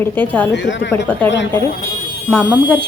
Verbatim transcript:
పెడితే చాలు తృప్తి పడిపోతాడు అంటారు. మా అమ్మమ్మ గారు